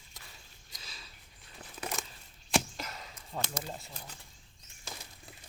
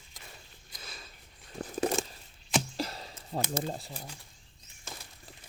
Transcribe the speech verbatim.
หอดรถละสอง